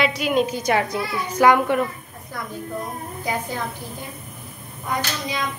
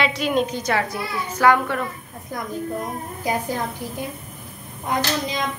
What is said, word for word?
Battery नहीं थी charging की। सलाम करो। अस्सलाम वालेकुम, कैसे आप? ठीक हैं। आज हमने आप